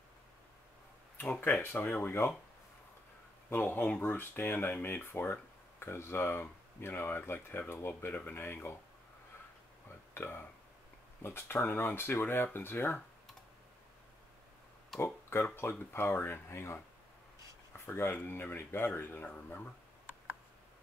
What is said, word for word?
Okay, so here we go. Little homebrew stand I made for it because uh, you know, I'd like to have a little bit of an angle. But uh, let's turn it on and see what happens here. Oh, gotta plug the power in. Hang on. I forgot I didn't have any batteries in there, remember?